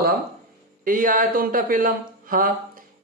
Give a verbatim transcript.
এই আয়তনটা পেলাম, হ্যাঁ